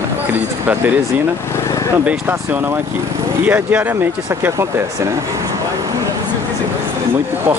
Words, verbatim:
acredito que para Teresina, também estacionam aqui. E é diariamente isso aqui acontece, né? Muito importante.